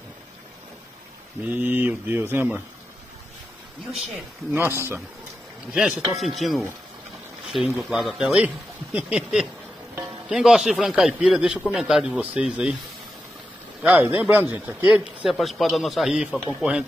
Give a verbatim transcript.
Meu Deus, hein, amor? E o cheiro? Nossa! Gente, vocês estão sentindo o cheirinho do outro lado da tela aí? Quem gosta de frango caipira, deixa o comentário de vocês aí. Ah, e lembrando, gente, aquele que quiser participar da nossa rifa, concorrente